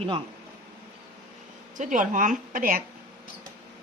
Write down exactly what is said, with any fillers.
พี่น้องสุดยอดหอมปลาแดก